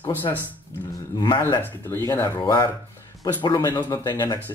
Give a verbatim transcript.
cosas malas que te lo llegan a robar, pues por lo menos no tengan acceso